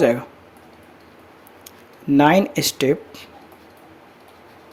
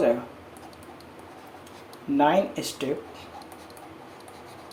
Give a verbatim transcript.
जाएगा nine step